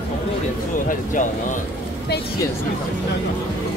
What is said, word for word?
从六点之后开始叫，然后七点十分。